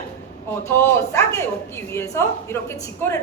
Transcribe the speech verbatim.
어, 더 싸게 얻기 위해서 이렇게 직거래를